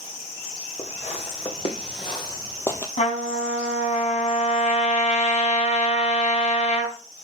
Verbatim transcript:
(no speech)